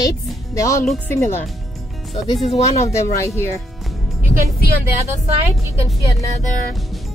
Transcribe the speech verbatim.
They all look similar. So this is one of them right here. You can see on the other side, you can see another